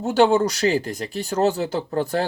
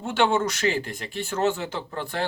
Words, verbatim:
буде ворушитись, якийсь розвиток процесу